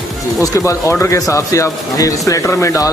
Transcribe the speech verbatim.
उसके बाद ऑर्डर के हिसाब से आप प्लेटर में डाल